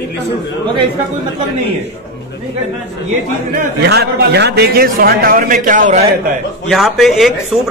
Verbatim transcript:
मगर इसका कोई मतलब नहीं है ये चीज ना। यहाँ यहाँ देखिए सोहन टावर में क्या हो रहा है। यहाँ पे एक सूप